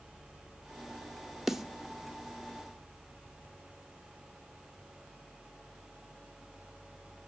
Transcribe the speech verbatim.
(no speech)